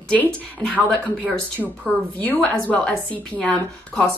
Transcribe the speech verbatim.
date and how that compares to per view as well as C P M, cost